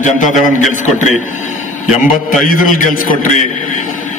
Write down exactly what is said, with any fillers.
ಜನತಾದಳನ ಗೆಲ್ಸ್ಕೊಟ್ರಿ, ಎಂಬತ್ತೈದರಲ್ಲಿ ಗೆಲ್ಸ್ಕೊಟ್ರಿ.